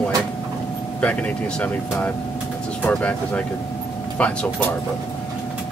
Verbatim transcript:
Back in eighteen seventy-five. That's as far back as I could find so far, but